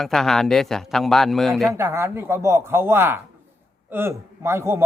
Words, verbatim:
ทางทหารเด้ซะทางบ้านเมืองเด้ทางทหารนี่ก็บอกเขาว่าเออหมายความ